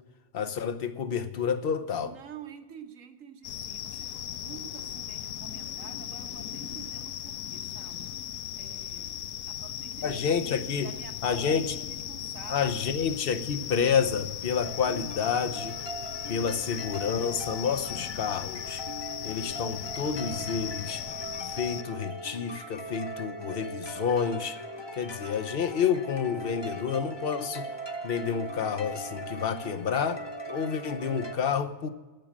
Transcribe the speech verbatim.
A senhora tem cobertura total. Não, eu entendi, eu entendi sim. Você falou muito assim bem recomendado, agora eu tô até entendendo o porquê, sabe? É, agora eu tô A entendendo gente que a aqui, minha a parte é muito gente, a responsável. gente aqui preza pela qualidade, pela segurança. Nossos carros, eles estão todos eles feito retífica, feito revisões. Quer dizer, a gente, eu como vendedor, eu não posso vender um carro assim que vai quebrar ou vender um carro por